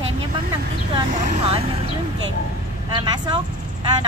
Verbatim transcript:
Em nhớ bấm đăng ký kênh để ủng hộ nha cô chú anh chị. Rồi mã số à,